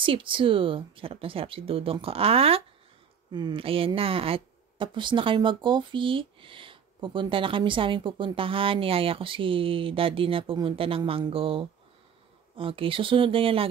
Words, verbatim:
sipsu. Sarap na sarap si Dudong ko, ah. Hmm, ayan na. At tapos na kami mag-coffee. Pupunta na kami sa aming pupuntahan. Niyaya ko si Daddy na pumunta ng Mango. Okay, susunod na yan lagi.